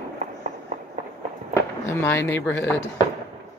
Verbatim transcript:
in my neighborhood.